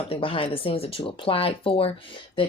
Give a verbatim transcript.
something behind the scenes that you applied for that